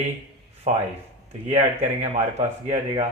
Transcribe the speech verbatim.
five, तो ये add करेंगे हमारे पास ये आ जाएगा